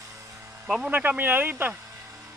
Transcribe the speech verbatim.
Vamos a una caminadita.